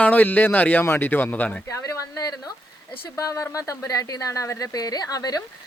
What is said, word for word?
ആണോ ഇല്ലേന്ന് അറിയാൻ വേണ്ടിയിട്ട് വന്നതാണ്. അവർ വന്നായിരുന്നു. ശുഭ വർമ്മ തമ്പുരാട്ടി എന്നാണ് അവരുടെ പേര്. അവരും